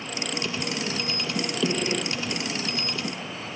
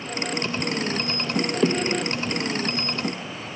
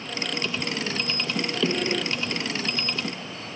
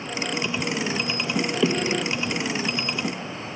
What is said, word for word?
(no speech)